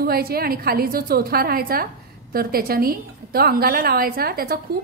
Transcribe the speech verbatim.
व्हायचे आणि खाली जो चोथा राहायचा तर त्याच्यानी तो अंगाला लावायचा, त्याचा खूप